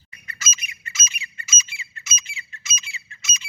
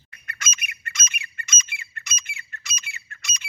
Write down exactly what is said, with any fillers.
(no speech)